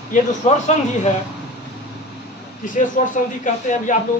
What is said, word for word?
ये जो स्वर संधि है, इसे स्वर संधि कहते हैं। अभी आप लोग